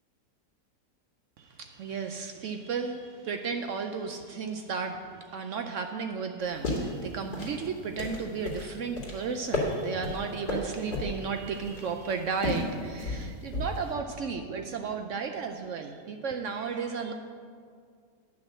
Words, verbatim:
Yes, people pretend all those things that are not happening with them. They completely pretend to be a different person. They are not even sleeping, not taking proper diet. It's not about sleep, it's about diet as well. People nowadays are